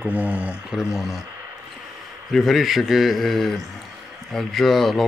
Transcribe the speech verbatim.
Giacomo Cremona riferisce che eh, ha già